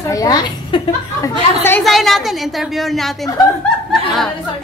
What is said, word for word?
Ayan. Isa-isahin natin, interview natin to. Ah.